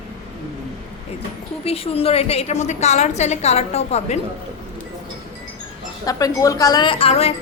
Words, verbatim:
এই যে খুবই সুন্দর এটা, এটার মধ্যে কালার চাইলে কালারটাও পাবেন। তারপরে গোল কালারে আরও এক